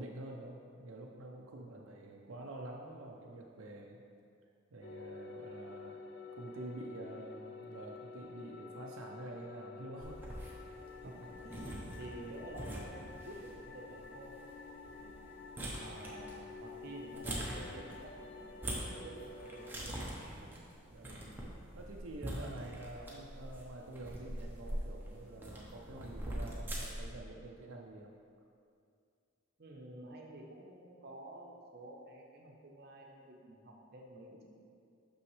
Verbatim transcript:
Mình hơn, nhiều lúc nó cũng không phải là quá lo lắng vào cái việc về về, gọi là, công ty bị, ờ, ờ, công ty bị phá sản hay là như nào nữa. Thì đó là Ơ, thế thì dạo này, ờ, ờ, ngoài công việc thì anh có, kiểu, ờ, có kế hoạch gì ra cái rèn luyện thêm kỹ năng gì không? Ừm, anh thì cũng có một số cái kế hoạch tương lai, đang định học thêm mấy cái chứng